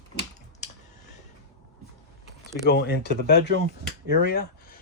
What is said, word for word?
So we go into the bedroom area.